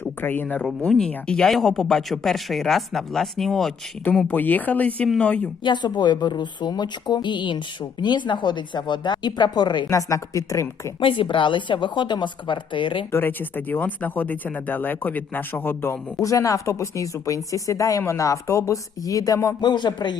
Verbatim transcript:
Україна-Румунія, і я його побачу перший раз на власні очі. Тому поїхали зі мною. Я з собою беру сумочку і іншу. В ній знаходиться вода і прапори на знак підтримки. Ми зібралися, виходимо з квартири. До речі, стадіон знаходиться недалеко від нашого дому. Уже на автобусній зупинці сідаємо на автобус, їдемо. Ми вже приїхали.